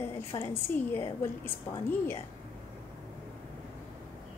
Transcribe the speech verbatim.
الفرنسية والإسبانية.